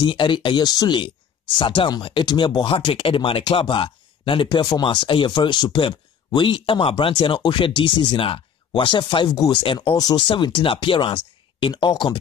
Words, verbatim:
din eri eye Sule Saddam etumi ebo hat-trick edemane club na ne performance eye very superb. We Emma Brantiano Osha this season was five goals and also seventeen appearances in all competitions.